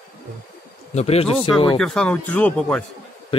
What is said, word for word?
Но прежде ну, всего... как бы Кирсанову тяжело попасть.